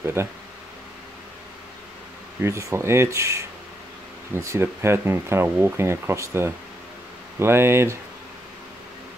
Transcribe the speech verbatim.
better. Beautiful etch. You can see the pattern kind of walking across the blade.